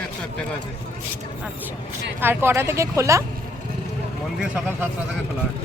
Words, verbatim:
আচ্ছা, আর কটা থেকে খোলা? মন্দির সকাল সাতটা থেকে খোলা হয়।